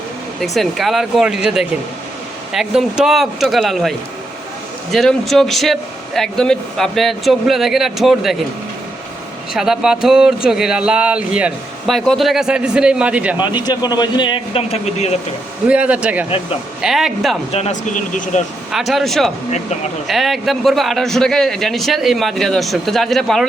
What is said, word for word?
দেখছেন কালার কোয়ালিটিটা দেখেন, একদম টক টকা লাল ভাই, যেরকম চোখ শেপ একদমই আপনার চোখগুলো দেখেন আর ঠোঁট দেখেন, সাদা পাথর চোখের আর লাল গিয়ার। ভাই কত টাকা চাই দিচ্ছেন এই মাদিটা? মাদিটা কোনো ভাই জন্য একদম থাকবে দুই হাজার টাকা। দুই হাজার টাকা একদম একদম জান আজকের জন্য দুশো টাকা আঠারোশো একদম আঠারোশো একদম পড়বে আঠারোশো টাকায় ড্যানিশের এই মাদিটা দর্শক। তো যার যেটা ভালো